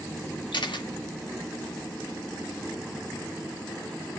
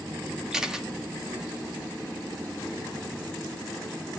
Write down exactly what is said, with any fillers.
(no speech)